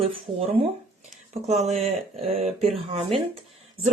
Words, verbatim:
форму, поклали пергамент.